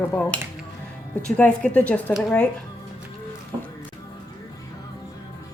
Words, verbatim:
But you guys get the gist of it, right?